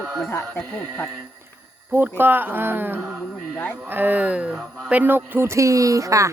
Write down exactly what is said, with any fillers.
มันหาแต่พูดผัดพูดก็เออเออเป็นนกทูทีค่ะ